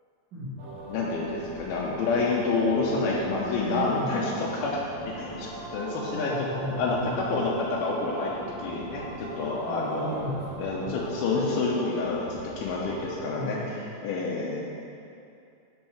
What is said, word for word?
なんて言うんですかね、あの、ブラインドを下ろさないとまずいなみたいなのがあり、ちょっとそうしないと、あの、片方の方がお風呂入った時にね、ちょっと、あの、うん、ちょっとそうそういう風になるのはちょっと気まずいですからね。ええ